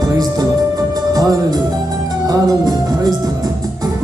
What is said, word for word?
Praise the Lord. Hallelujah. Hallelujah. Praise the Lord.